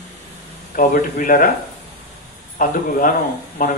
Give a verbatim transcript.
కాబట్టి పిల్లరా అందుకు గాను మనం